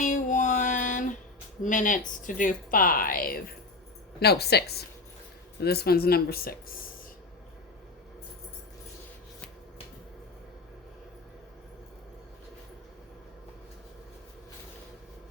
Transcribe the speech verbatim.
twenty-one minutes to do five. No, six. This one's number six.